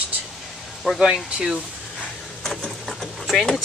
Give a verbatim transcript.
We're going to drain the